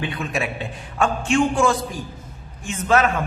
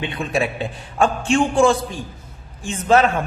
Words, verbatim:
बिल्कुल करेक्ट है। अब Q क्रॉस P, इस बार हम